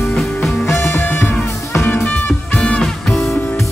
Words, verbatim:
(no speech)